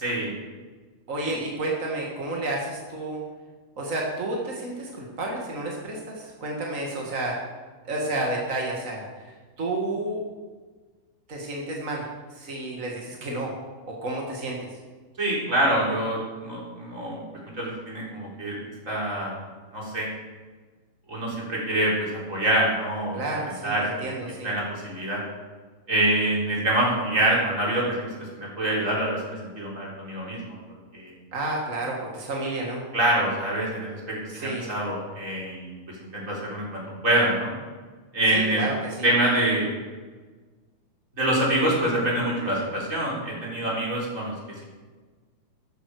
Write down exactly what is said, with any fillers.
Sí. Oye, y cuéntame, ¿cómo le haces tú? O sea, ¿tú te sientes culpable si no les prestas? Cuéntame eso, o sea o sea, detalle, o sea, ¿tú te sientes mal si les dices que no, o cómo te sientes? Sí, claro, yo no no, pues, muchas veces tienen como que esta, no sé, uno siempre quiere, pues, apoyar, ¿no? O Claro, sí, te complementar si entiendo, si está en la sí. posibilidad. Eh, en el tema familiar, bueno, ha habido ocasiones en las que me he podido ayudar, pero a veces me he sentido mal conmigo mismo, porque Ah, claro, porque es familia, ¿no? claro, ¿sabes? En ese aspecto sí me ha Sí. pasado, eh, y pues intento hacerlo en cuanto pueda, ¿no? En Sí, el claro que sí. tema de de los amigos, pues depende mucho la situación. He tenido amigos con los que sí